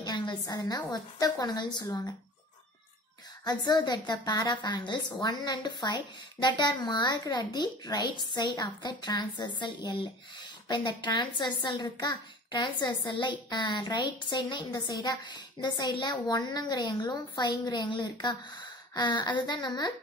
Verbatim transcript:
angles adana otta konangal nu solluvaanga. Observe that the pair of angles one and five that are marked at the right side of the transversal L. இப்போ இந்த transversal இருக்கா, transversal uh, right side na இந்த சைடா, இந்த சைடுல one ங்கற angle-உம் five ங்கற angle இருக்கா, அதுதான் நம்ம